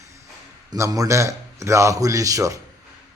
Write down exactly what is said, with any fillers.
നമ്മുടെ രാഹുൽ ഈശ്വർ